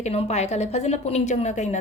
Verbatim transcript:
ꯀꯩꯅꯣꯝ ꯄꯥꯏꯔ ꯈꯜꯂꯦ ꯐꯖꯅ ꯄꯨꯛꯅꯤꯡ ꯆꯪꯅ ꯀꯩꯅ